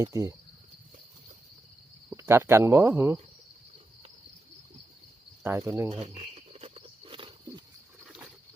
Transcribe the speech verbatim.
ตีกัดกันบ่หึตายตัวหนึ่งครับ